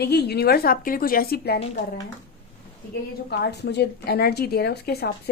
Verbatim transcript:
देखिए यूनिवर्स आपके लिए कुछ ऐसी प्लानिंग कर रहे हैं, ठीक है। ये जो कार्ड्स मुझे एनर्जी दे रहा है उसके हिसाब से